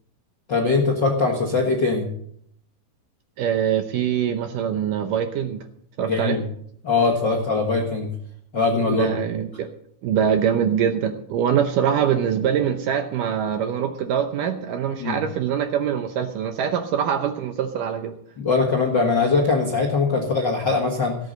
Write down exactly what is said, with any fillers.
طب انت اتفرجت على مسلسلات ايه تاني؟ آه في مثلا فايكنج، اتفرجت عليه. جامد. اه اتفرجت على فايكنج، راجنر. ده ج- ده جامد جدا. وانا بصراحه بالنسبه لي من ساعه ما راجناروك دوت مات، انا مش عارف ان انا اكمل المسلسل. انا ساعتها بصراحه قفلت المسلسل على كده. وانا كمان بقى، انا عايز اقول لك أنا من ساعتها ممكن اتفرج على حلقه مثلا